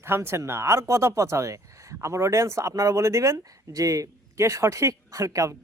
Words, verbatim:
থামছেন না, আর কত পচাবে? আমার অডিয়েন্স আপনারা বলে দিবেন যে কে সঠিক আর